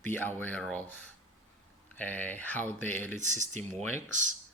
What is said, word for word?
be aware of uh, how the elite system works